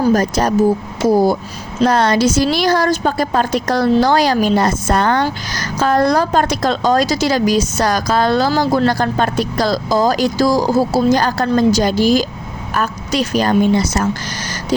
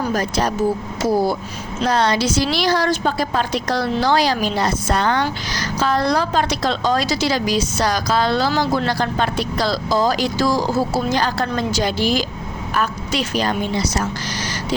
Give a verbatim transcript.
membaca buku. Nah, di sini harus pakai partikel no ya minasang. Kalau partikel o itu tidak bisa. Kalau menggunakan partikel o itu hukumnya akan menjadi aktif ya minasang.